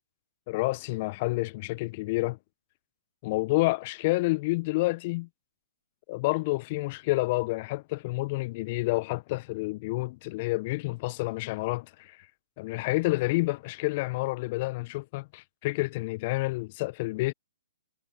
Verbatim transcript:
الرأسي ما حلش مشاكل كبيرة. وموضوع أشكال البيوت دلوقتي برضه في مشكلة برضه، يعني حتى في المدن الجديدة وحتى في البيوت اللي هي بيوت منفصلة مش عمارات. من الحاجات الغريبة في أشكال العمارة اللي بدأنا نشوفها فكرة إن يتعمل سقف البيت